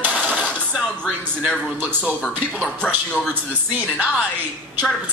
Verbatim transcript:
The sound rings and everyone looks over. People are rushing over to the scene, and I try to pretend